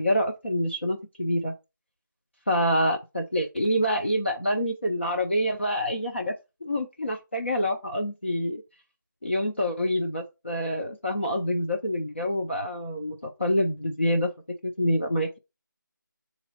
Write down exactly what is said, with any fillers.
صغيرة أكتر من الشنط الكبيرة. ف... فتلاقيني بقى إيه بقى برمي في العربية بقى أي حاجة ممكن أحتاجها لو هقضي يوم طويل. بس آه، فاهمة قصدك، بالذات إن الجو بقى متقلب بزيادة، ففكرة إن يبقى معاكي